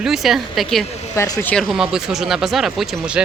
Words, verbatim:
Люся таки в першу чергу, мабуть, схожу на базар, а потім уже